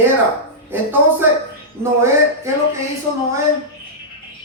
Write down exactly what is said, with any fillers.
Entonces, Noé, ¿qué es lo que hizo Noé?